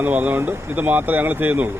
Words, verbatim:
എന്ന് പറഞ്ഞുകൊണ്ട് ഇത് മാത്രമേ ഞങ്ങൾ ചെയ്യുന്നുള്ളൂ.